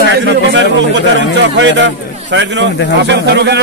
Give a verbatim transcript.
Saya tidak